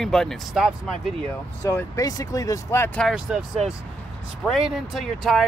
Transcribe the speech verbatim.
button, it stops my video. So it basically, this flat tire stuff says spray it into your tire.